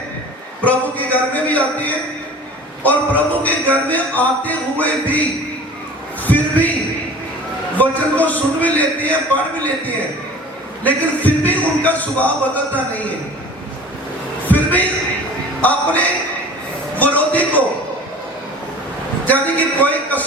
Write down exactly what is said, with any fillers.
प्रभु के घर में भी आती है और प्रभु के घर में आते हुए भी फिर भी वचन को सुन भी लेती है, पढ़ भी लेती है, लेकिन फिर भी उनका स्वभाव बदलता नहीं है। फिर भी अपने विरोधी को, यानी कि कोई